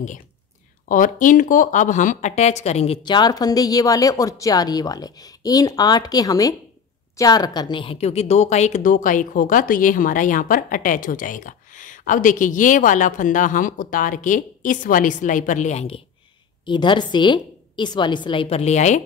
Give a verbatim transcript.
और इनको अब हम अटैच करेंगे। चार फंदे ये वाले और चार ये वाले, इन आठ के हमें चार करने हैं क्योंकि दो का एक दो का एक होगा, तो ये हमारा यहाँ पर अटैच हो जाएगा। अब देखिए ये वाला फंदा हम उतार के इस वाली सिलाई पर ले आएंगे, इधर से इस वाली सिलाई पर ले आए